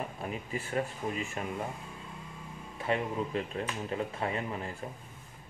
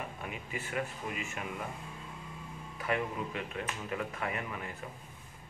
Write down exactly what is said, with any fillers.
आणि तिसऱ्याच पोझिशनला थायो ग्रुप येतोय म्हणून त्याला थायन म्हणायचं.